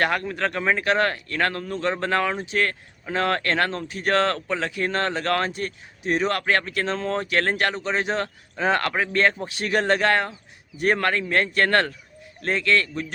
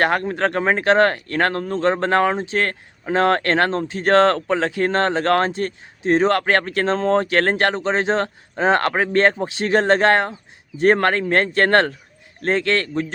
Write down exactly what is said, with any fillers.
ચાહક મિત્ર કમેન્ટ કરે એના નામનું ઘર બનાવવાનું છે અને એના નામથી જ ઉપર લખીને લગાવવાનું છે. તો હીરો આપણે આપણી ચેનલમાં ચેલેન્જ ચાલુ કર્યો છે અને આપણે બે પક્ષી ઘર લગાવ્યા જે મારી મેન ચેનલ એટલે કે ગુજ્જુ